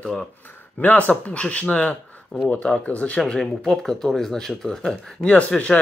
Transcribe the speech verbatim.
это мясо пушечное. Вот, а зачем же ему поп, который, значит, не освещает